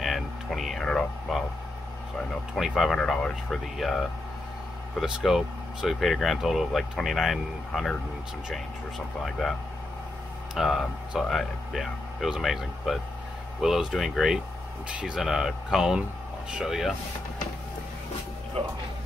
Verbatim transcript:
and twenty-eight hundred dollars. Well, sorry, no, twenty-five hundred dollars for the uh, for the scope. So we paid a grand total of like twenty-nine hundred dollars and some change or something like that. Um, so I, yeah, it was amazing. But Willow's doing great. She's in a cone. I'll show you. Oh.